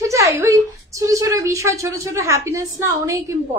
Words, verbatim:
সেটাই ওই ছোট ছোট বিষয়, ছোট ছোট হ্যাপিনেস না অনেক ইম্পর্টেন্ট।